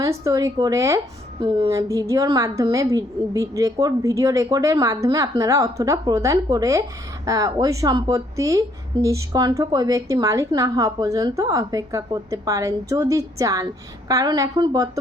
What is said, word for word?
Voice তৈরি করে ভিডিওর মাধ্যমে রেকর্ড ভিডিও রেকর্ডের মাধ্যমে আপনারা অর্থটা প্রদান করে ওই সম্পত্তি নিষ্কণ্ঠক ওই ব্যক্তি মালিক না হওয়া পর্যন্ত অপেক্ষা করতে পারেন যদি চান। কারণ এখন বর্তমানে